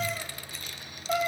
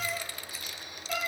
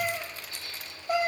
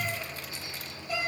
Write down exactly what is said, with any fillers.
(no speech)